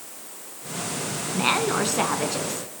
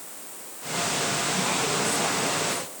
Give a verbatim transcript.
Men are savages.